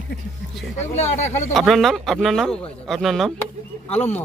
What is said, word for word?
আপনার নাম আপনার নাম আপনার নাম আলম।